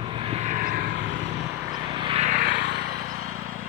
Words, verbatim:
(no speech)